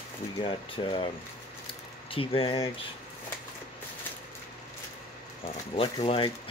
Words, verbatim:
We got uh, tea bags, um, electrolyte,